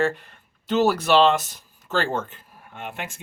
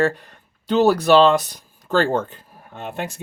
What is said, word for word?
dual exhaust, great work. Uh, thanks again.